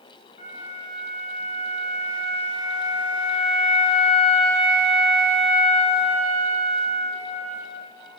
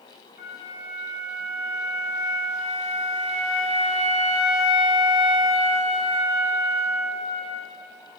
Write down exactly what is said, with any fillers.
(no speech)